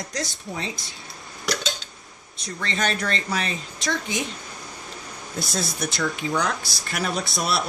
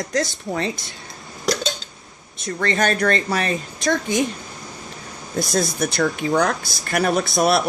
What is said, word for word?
At this point, to rehydrate my turkey, this is the Turkey Rocks. Kind of looks a lot